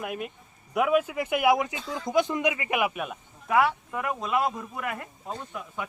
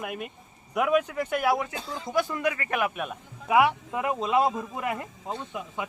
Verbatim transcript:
नाही मी दरवर्षीपेक्षा यावर्षी तूर खूपच सुंदर पिकेल आपल्याला का तर ओलावा भरपूर आहे, पाऊस